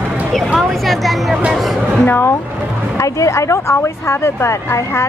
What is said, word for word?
You always have that in your purse? No, I did. I don't always have it, but I had